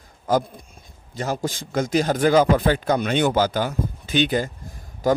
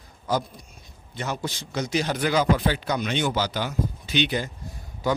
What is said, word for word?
अब जहाँ कुछ गलती हर जगह परफेक्ट काम नहीं हो पाता, ठीक है, तो